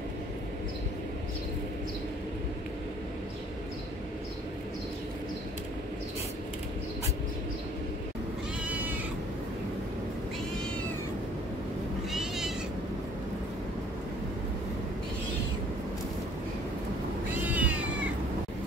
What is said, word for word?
(no speech)